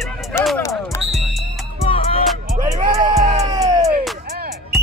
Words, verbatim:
Ready, ready!